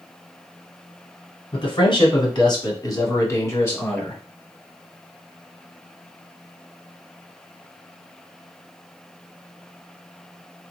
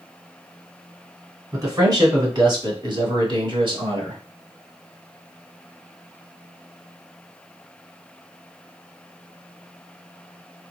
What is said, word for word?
But the friendship of a despot is ever a dangerous honor.